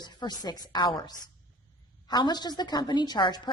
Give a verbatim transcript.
for six hours. How much does the company charge per